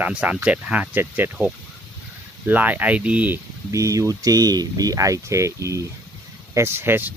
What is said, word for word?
สามสามเจ็ดห้าเจ็ดเจ็ดหก ไลน์ ไอ ดี บี ยู จี บี ไอ เค อี เอช เอช